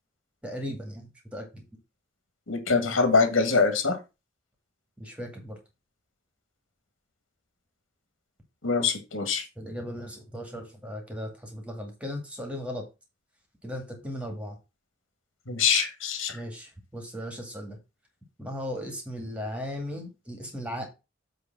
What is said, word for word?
تقريبا يعني مش متأكد. دي كانت حرب على الجزائر صح؟ مش فاكر برضه. مية وستاشر. الإجابة مية وستاشر، فكده اتحسبت لك غلط. كده انت سؤالين غلط، كده انت اتنين من أربعة. ماشي ماشي. بص يا باشا السؤال ده، ما هو اسم العامي الاسم الع...